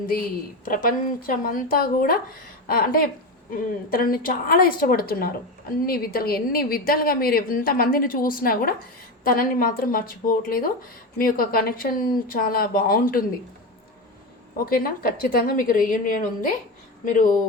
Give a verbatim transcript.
ఇది ప్రపంచమంతా కూడా అంటే తనని చాలా ఇష్టపడుతున్నారు. అన్ని విధాలుగా ఎన్ని విధాలుగా మీరు ఎంతమందిని చూసినా కూడా తనని మాత్రం మర్చిపోవట్లేదు. మీ యొక్క కనెక్షన్ చాలా బాగుంటుంది. ఓకేనా? ఖచ్చితంగా మీకు రీయూనియన్ ఉంది. మీరు